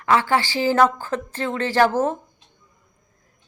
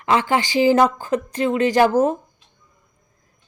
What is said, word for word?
আকাশে নক্ষত্রে উড়ে যাব।